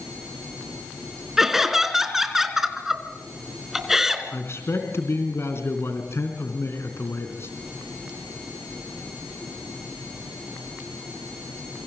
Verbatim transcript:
I expect to be in Glasgow by the tenth of May at the latest.